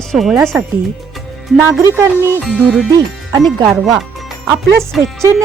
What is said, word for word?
सोहळ्यासाठी नागरिकांनी दुर्डी आणि गारवा आपल्या स्वेच्छेने